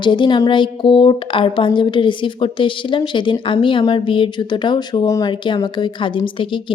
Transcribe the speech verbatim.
যেদিন আমরা এই কোট আর পাঞ্জাবিটা রিসিভ করতে এসেছিলাম সেদিন আমি আমার বিয়ের জুতোটাও শুভম আর কি আমাকে ওই খাদিমস থেকেই